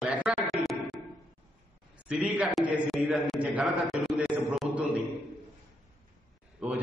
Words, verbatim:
ఎకరాకి స్థిరీకరణ చేసి నీరు అందించే ఘనత తెలుగుదేశం ప్రభుత్వం ఉంది.